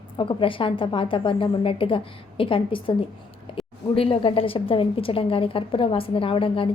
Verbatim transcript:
ఒక ప్రశాంత వాతావరణం ఉన్నట్టుగా మీకు అనిపిస్తుంది. గుడిలో గంటల శబ్దం వినిపించడం కానీ, కర్పూర వాసన రావడం కానీ